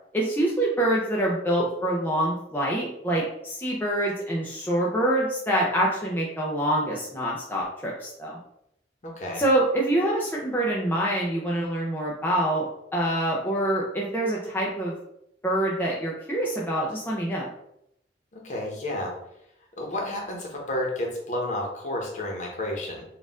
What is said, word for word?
It's usually birds that are built for long flight, like seabirds and shorebirds that actually make the longest nonstop trips, though. Okay. So, if you have a certain bird in mind you want to learn more about, uh, or if there's a type of bird that you're curious about, just let me know. Okay, yeah. What happens if a bird gets blown off course during migration?